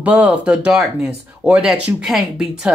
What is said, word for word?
above the darkness or that you can't be touched.